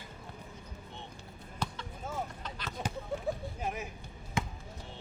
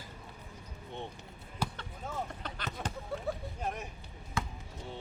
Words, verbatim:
Oh. Ano? Nangyari?